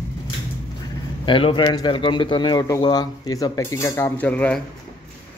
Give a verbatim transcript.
Hello friends, welcome to Tanay auto. ये सब packing का काम चल रहा है।